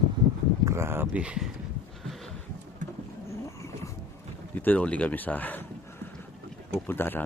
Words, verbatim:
Grabe. Dito na uli kami sa pupuntahan